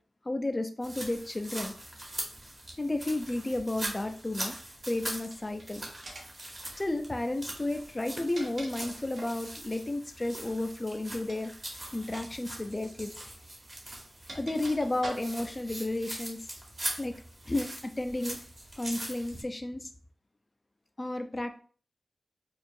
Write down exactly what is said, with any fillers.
how they respond to their children, and they feel guilty about that too, no? Creating a cycle. Still, parents today try to be more mindful about letting stress overflow into their interactions with their kids. They read about emotional regulations like attending counseling sessions or prac-